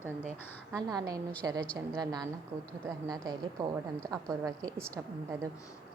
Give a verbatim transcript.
చెప్తుంది. అలా నేను శరత్చంద్ర నాన్న కూతురు అన్నది వెళ్ళిపోవడంతో అపూర్వకి ఇష్టం ఉండదు.